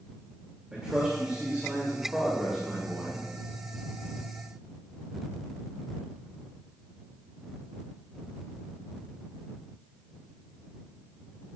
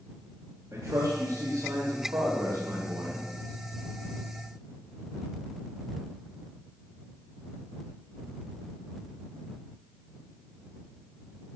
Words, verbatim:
I trust you see signs of progress, my boy.